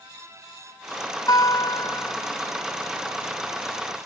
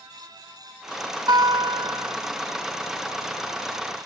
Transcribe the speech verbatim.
(no speech)